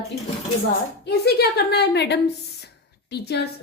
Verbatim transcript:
उसके बाद ऐसे क्या करना है मैडम्स, टीचर्स,